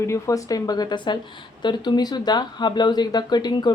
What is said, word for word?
video first time बघत असाल तर तुम्ही सुद्धा हा ब्लाऊज एकदा कटिंग करून